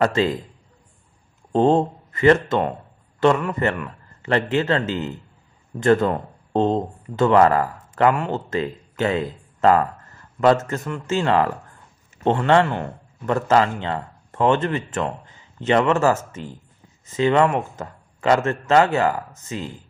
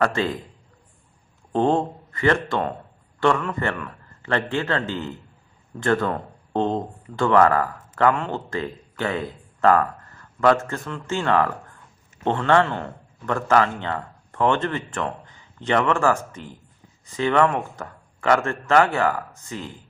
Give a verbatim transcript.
ਅਤੇ ਉਹ ਫਿਰ ਤੋਂ ਤੁਰਨ ਫਿਰਨ ਲੱਗੇ ਢੰਡੀ। ਜਦੋਂ ਉਹ ਦੁਬਾਰਾ ਕੰਮ ਉੱਤੇ ਗਏ ਤਾਂ ਬਦਕਿਸਮਤੀ ਨਾਲ ਉਹਨਾਂ ਨੂੰ ਬਰਤਾਨੀਆ ਫੌਜ ਵਿੱਚੋਂ ਜ਼ਬਰਦਸਤੀ ਸੇਵਾ ਮੁਕਤ ਕਰ ਦਿੱਤਾ ਗਿਆ ਸੀ।